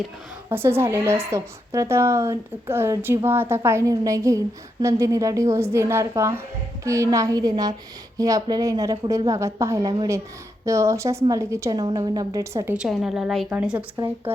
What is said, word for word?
असं झालेलं असतं. तर आता जिवा आता काय निर्णय घेईल, नंदिनीला डिवोर्स देणार का की नाही देणार, हे आपल्याला येणाऱ्या पुढील भागात पाहायला मिळेल. तर अशाच मालिकेच्या नवनवीन अपडेटसाठी चॅनलला लाईक आणि सबस्क्राईब करा.